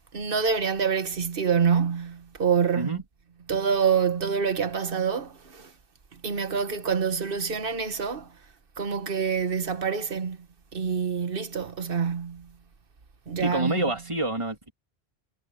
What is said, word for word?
no deberían de haber existido, ¿no? Por Ujú. todo, todo lo que ha pasado. Y me acuerdo que cuando solucionan eso, como que desaparecen y listo, o sea, Sí, ya como medio vacío, ¿no?